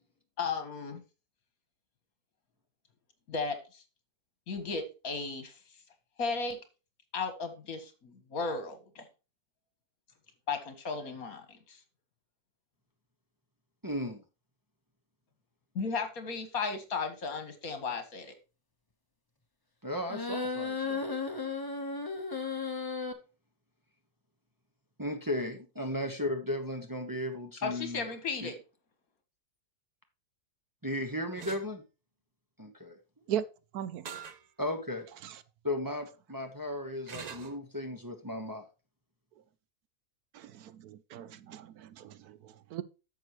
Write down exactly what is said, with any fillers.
um, that you get a f- headache out of this world by controlling minds. Mm. You have to read Firestarter to understand why I said it. Yeah, I saw Firestarter. Okay, I'm not sure if Devlin's going to be able to... Oh, she said repeat it. Do you hear me, Devlin? Okay. Yep, I'm here. Okay. So my, my power is I can move things with my mind.